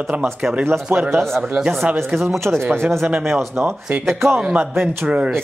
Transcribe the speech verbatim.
otra más que abrir las más puertas, abrir las, abrir las ya sabes que eso es mucho de expansiones sí. de M M Os, ¿no? Sí, The Come Adventurers.